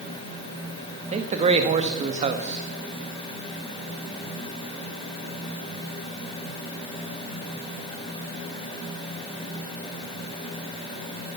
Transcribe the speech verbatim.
Take the gray horse to his house.